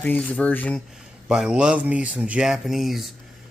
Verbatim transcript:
Japanese version, but I love me some Japanese